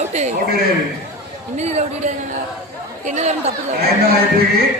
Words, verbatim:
என்ன தப்பு